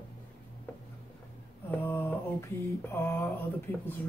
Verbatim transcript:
uh, O P R, other people's